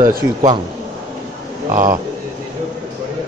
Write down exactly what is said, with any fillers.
去逛啊。